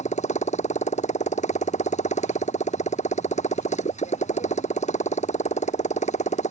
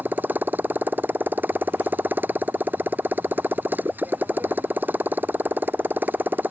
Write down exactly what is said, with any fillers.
(no speech)